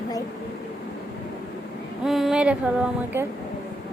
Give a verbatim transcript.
মেরে ফেলো আমাকে।